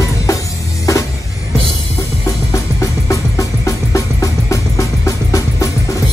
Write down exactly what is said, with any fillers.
(no speech)